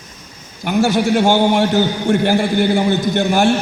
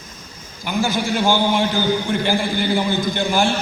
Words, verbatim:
സംഘർഷത്തിൻ്റെ ഭാഗമായിട്ട് ഒരു കേന്ദ്രത്തിലേക്ക് നമ്മൾ എത്തിച്ചേർന്നാൽ